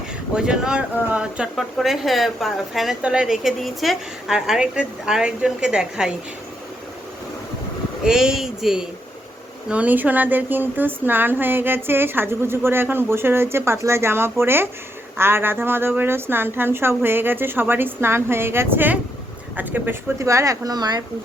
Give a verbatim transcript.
ওই জন্য চটপট করে ফ্যানের তলায় রেখে দিয়েছে। আর আরেকটা আরেকজনকে দেখাই, এই যে ননি সোনাদের কিন্তু স্নান হয়ে গেছে, সাজুগুজু করে এখন বসে রয়েছে পাতলা জামা পরে। আর রাধা মাধবেরও স্নান টান সব হয়ে গেছে, সবারই স্নান হয়ে গেছে। আজকে বৃহস্পতিবার, এখনও মায়ের